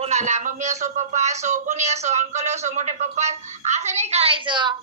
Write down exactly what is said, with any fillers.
कोणाला मम्मी असो पप्पा असो कोणी असो अंकल असो मोठे पप्पा असं नाही करायचं.